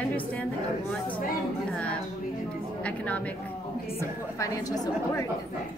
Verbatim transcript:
I understand that you want uh, economic support, financial support